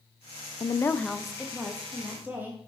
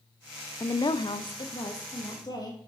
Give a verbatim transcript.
In the mill house it was, from that day,